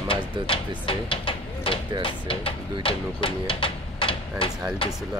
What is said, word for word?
মাছ ধরতেছে, ধরতে আসছে দুইটা নৌকো নিয়ে। আমি ঝাল দিয়েছিল